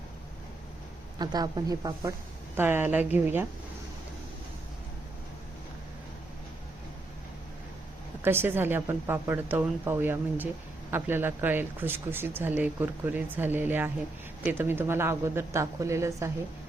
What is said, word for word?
आता आपण हे पापड तळायला घेऊया. कसे झाले आपण पापड तळून पाहूया, म्हणजे आपल्याला कळेल खुशखुशीत झाले, कुरकुरीत झालेले आहे. ते तर मी तुम्हाला अगोदर दाखवलेलंच आहे.